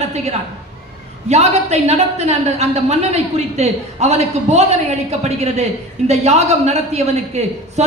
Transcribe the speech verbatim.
நடத்துகிறான். யாகத்தை நடத்தின அந்த அந்த மன்னனை குறித்து அவனுக்கு போதனை அளிக்கப்படுகிறது. இந்த யாகம் நடத்தியவனுக்கு